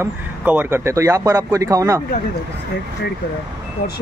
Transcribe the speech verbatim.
हम कवर करते हैं। तो यहाँ पर आपको दिखाओ ना,